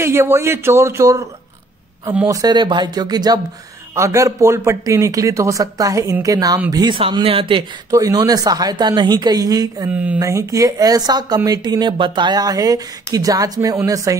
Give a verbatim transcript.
ये वही है चोर चोर मौसेरे भाई, क्योंकि जब अगर पोल पट्टी निकली तो हो सकता है इनके नाम भी सामने आते, तो इन्होंने सहायता नहीं की नहीं की है, ऐसा कमेटी ने बताया है कि जांच में उन्हें सही